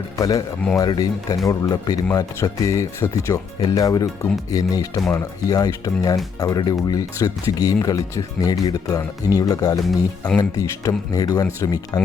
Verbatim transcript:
പല അമ്മമാരുടെയും തന്നോടുള്ള പെരുമാറ്റത്തെ ശ്രദ്ധിച്ചോ? എല്ലാവർക്കും എന്നെ ഇഷ്ടമാണ്. ഈ ആ ഇഷ്ടം ഞാൻ അവരുടെ ഉള്ളിൽ ശ്രദ്ധിച്ച് ഗെയിം കളിച്ച് നേടിയെടുത്തതാണ്. ഇനിയുള്ള കാലം നീ അങ്ങനത്തെ ഇഷ്ടം നേടുവാൻ ശ്രമിക്കും.